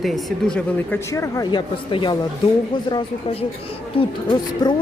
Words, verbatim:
Тесі дуже велика черга, я постояла довго, зразу кажу. Тут розпродаж.